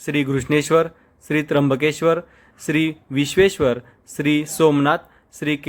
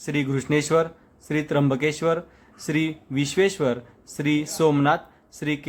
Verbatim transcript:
Shri Grishneshwar, Shri Trimbakeshwar, Shri Vishweshwar, Shri Somnath, Shri